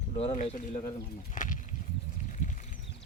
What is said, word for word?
डोरा लायचं ढिलं करायचं म्हणून